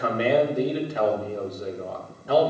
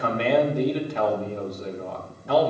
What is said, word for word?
Command thee to tell me, O Zagok. Tell